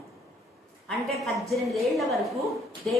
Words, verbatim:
అంటే పద్దెనిమిది ఏళ్ల వరకు